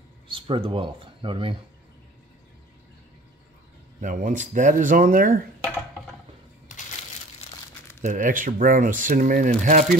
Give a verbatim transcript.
spread the wealth, know what I mean? Now once that is on there, that extra brown of cinnamon and happiness,